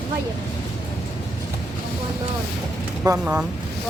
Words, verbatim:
Vaya. Buon nonno. Buon nonno.